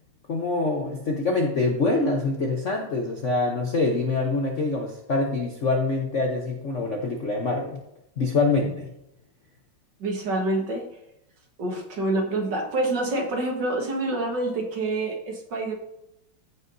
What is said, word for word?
como estéticamente buenas o interesantes. O sea, no sé, dime alguna que digamos para ti visualmente haya así como una buena película de Marvel. Visualmente. Visualmente, uf, qué buena pregunta. Pues no sé, por ejemplo, se me vino a la mente que Spider,